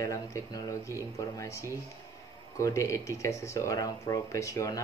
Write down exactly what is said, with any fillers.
Dalam teknologi informasi, kode etika seseorang profesional